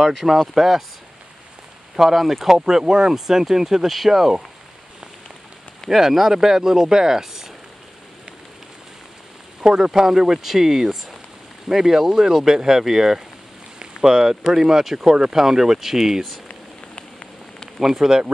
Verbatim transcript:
Largemouth bass caught on the culprit worm sent into the show. Yeah, not a bad little bass. Quarter pounder with cheese. Maybe a little bit heavier, but pretty much a quarter pounder with cheese. One for that